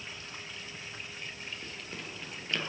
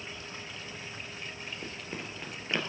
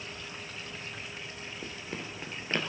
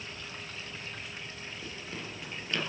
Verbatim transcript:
(no speech)